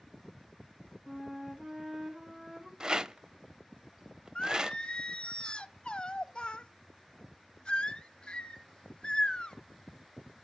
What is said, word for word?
(no speech)